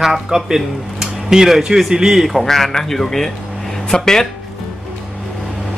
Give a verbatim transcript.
ครับก็เป็นนี่เลยชื่อซีรีส์ของงานนะอยู่ตรงนี้ Space